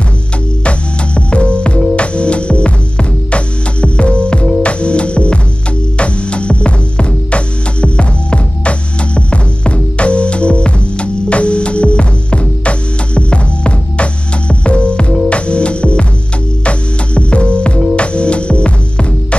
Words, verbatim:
(no speech)